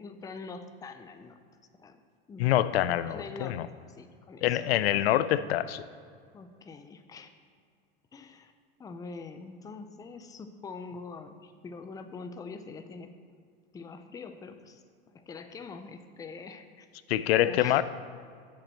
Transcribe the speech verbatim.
mm, pero no tan al norte, o sea, mm, No tan al en el norte, no. norte, sí, con En, eso. en el norte está, sí. Ok, ok. A ver, entonces supongo, a ver, digo, una pregunta obvia sería, ¿tiene clima frío? Pero pues, ¿para qué la quemo? Este, Si quieres como, quemar,